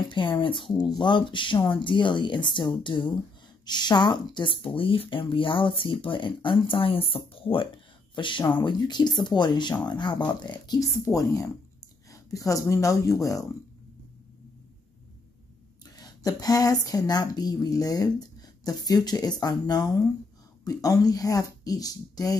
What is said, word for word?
Parents who loved Sean dearly and still do. Shock, disbelief, and reality, but an undying support for Sean. Well, you keep supporting Sean. How about that? Keep supporting him, because we know you will. The past cannot be relived. The future is unknown. We only have each day